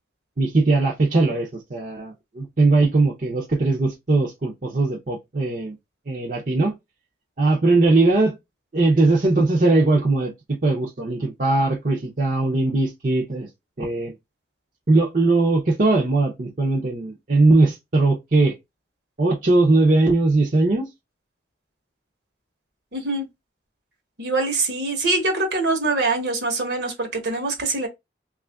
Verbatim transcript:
Mi hit y a la fecha lo es, o sea, tengo ahí como que dos que tres gustos culposos de pop eh, eh, latino. Ah, pero en realidad, eh, desde ese entonces era igual como de tu tipo de gusto. Linkin Park, Crazy Town, Limp Bizkit, este, lo, lo que estaba de moda principalmente en, en nuestro, ¿qué? ¿Ocho, nueve años, diez años? Ujú. Igual y sí, sí, yo creo que unos nueve años más o menos, porque tenemos casi la